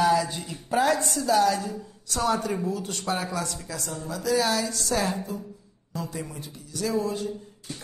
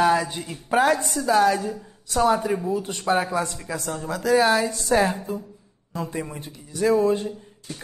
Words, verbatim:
e praticidade são atributos para a classificação de materiais, certo? Não tem muito o que dizer hoje.